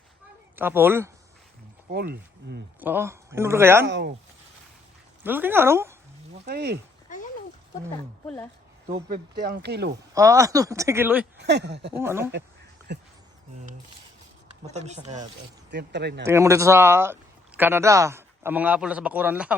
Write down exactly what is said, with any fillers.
Apple? Apple. Mm. Oo. Hinula ka yan? Oo. Lalaki nga, no? Okay. Ayan, oh. Puta. Mm. Pula. two fifty ang kilo. Ah, two fifty kilo eh. Oo, ano? Mm. Matamis na kaya. Tingnan na. Tingnan mo dito sa Canada. Ang mga apple na sa bakuran lang.